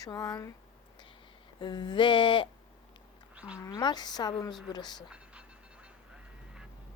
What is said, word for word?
şu an. Ve max hesabımız burası.